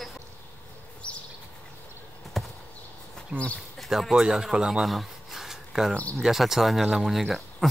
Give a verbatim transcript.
Te apoyas con la mano. Claro, ya se ha hecho daño en la muñeca.